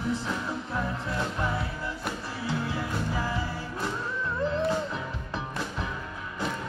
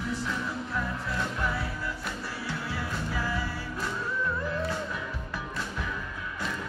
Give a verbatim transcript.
ฉันต้องการเธอไปแล้วฉันจะอยู่ยังไง